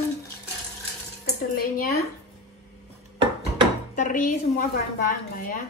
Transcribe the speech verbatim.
kedelainya teri semua bahan-bahan lah ya.